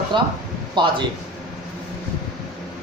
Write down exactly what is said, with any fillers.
पाजे।